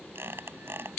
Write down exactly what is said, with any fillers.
(no speech)